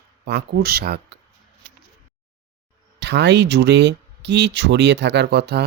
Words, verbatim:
পাকুড় শাক। ঠাঁই জুড়ে কি ছড়িয়ে থাকার কথা?